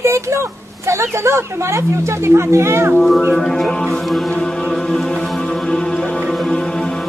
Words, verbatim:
देख लो, चलो चलो तुम्हारा फ्यूचर दिखाते हैं।